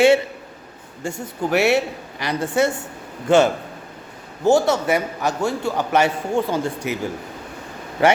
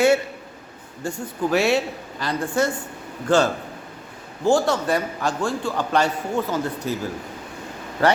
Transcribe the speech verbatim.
this is Kuber and this is Garg. Both of them are going to apply force on this table.